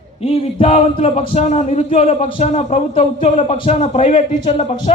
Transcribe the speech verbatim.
ఈ విద్యావంతుల పక్షాన, నిరుద్యోగుల పక్షాన, ప్రభుత్వ ఉద్యోగుల పక్షాన, ప్రైవేట్ టీచర్ల పక్షాన